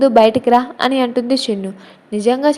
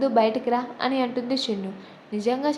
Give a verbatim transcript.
బయటికి రా అని అంటుంది చిన్ను. నిజంగా